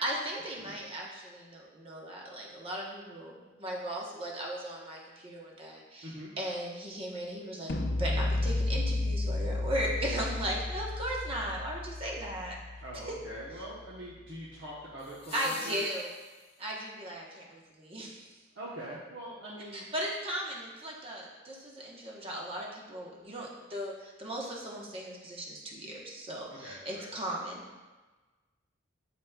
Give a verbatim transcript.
I think they might actually know know that, like, a lot of people my boss like, I was on my computer one day, Mhm. and he came in and he was like, "Better not be taking interviews while you're at work," and I'm like, "No, of course not. Why would you say that?" Oh, okay. Well, I mean, do you talk to other I coworkers? do. I do be like, "I can't wait to leave." Okay. Well, I mean But it's common. It's like a this is an entry level job. A lot of people you don't the the most that someone stay in this position is two years, so Okay, it's right. common.